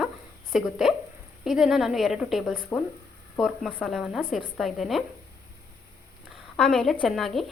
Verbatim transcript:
ಸಿಗುತ್ತೆ. ಇದನ್ನು ನಾನು ಎರಡು ಟೇಬಲ್ ಸ್ಪೂನ್ ಪೋರ್ಕ್ ಮಸಾಲವನ್ನು ಸೇರಿಸ್ತಾ ಇದ್ದೇನೆ. ಆಮೇಲೆ ಚೆನ್ನಾಗಿ